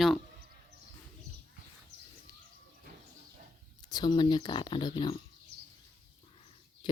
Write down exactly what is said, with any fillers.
น้องชมบรรยากาศเอาเด้อพี่น้อง